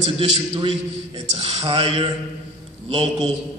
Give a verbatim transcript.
to District three and to hire local